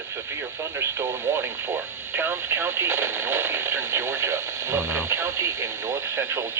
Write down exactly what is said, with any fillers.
Severe thunderstorm warning for Towns County in northeastern Georgia, Lufkin oh, no. County in north central